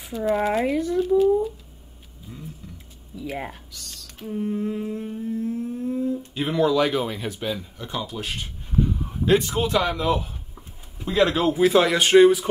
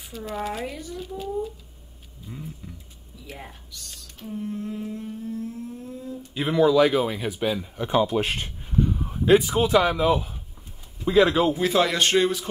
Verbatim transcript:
Frizable? Mm-hmm. Yes. Mm. Even more Legoing has been accomplished. It's school time, though. We gotta go. We thought yesterday was cool.